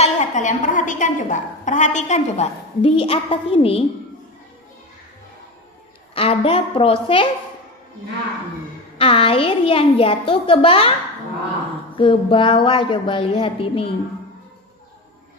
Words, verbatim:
Lihat kalian, perhatikan coba, perhatikan coba. Di atas ini ada proses air yang jatuh ke bawah. Ke bawah, coba lihat ini.